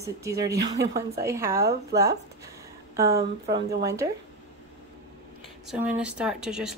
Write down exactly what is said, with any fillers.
These are the only ones I have left um, from the winter. So I'm going to start to just